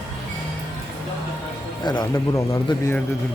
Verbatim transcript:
Herhalde buralarda bir yerdedir.